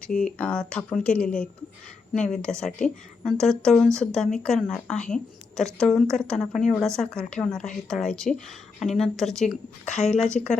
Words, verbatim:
ती थापून केलेली आहेत नैवेद्यासाठी. नंतर तळूनसुद्धा मी करणार आहे. तर तळून करताना पण एवढाच आकार ठेवणार आहे तळायची. आणि नंतर जी खायला जी करा